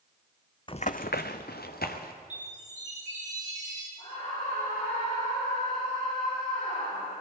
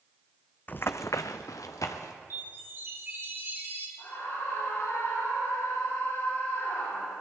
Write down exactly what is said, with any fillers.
(no speech)